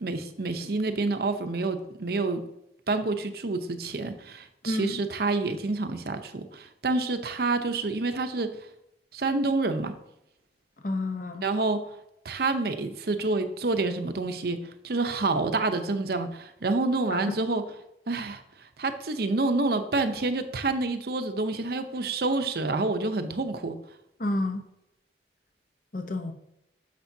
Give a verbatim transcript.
美美西那边的 offer 没有没有搬过去住之前，其实他也经常下厨，但是他就是因为他是山东人嘛，嗯，然后他每一次做做点什么东西，就是好大的阵仗，然后弄完之后，哎，他自己弄弄了半天，就摊了一桌子东西，他又不收拾，然后我就很痛苦。嗯，我懂。